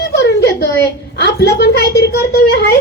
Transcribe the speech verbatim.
करून घेतोय. आपलं पण काहीतरी कर्तव्य आहे